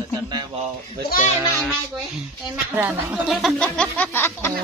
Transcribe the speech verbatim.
จันแม่บอก